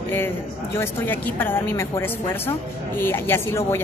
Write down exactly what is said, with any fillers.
Eh, yo estoy aquí para dar mi mejor esfuerzo y, y así lo voy a